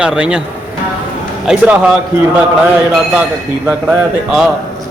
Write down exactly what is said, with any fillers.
ਕਰ ਰਹੀਆਂ। ਇਧਰ ਆਹ ਖੀਰ ਦਾ ਕੜਾਇਆ ਜਿਹੜਾ ਅੱਧਾ ਖੀਰ ਦਾ ਕੜਾਇਆ ਤੇ ਆਹ